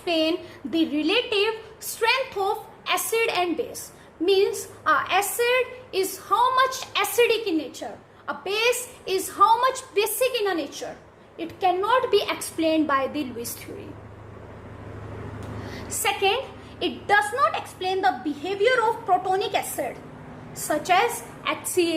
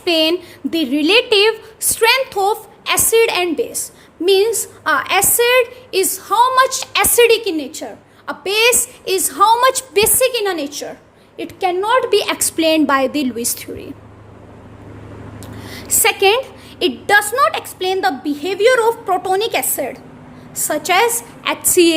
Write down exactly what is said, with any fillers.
explain the relative strength of acid and base. Means uh, acid is how much acidic in nature, a base is how much basic in a nature. It cannot be explained by the Lewis theory. Second, it does not explain the behavior of protonic acid such as H Cl,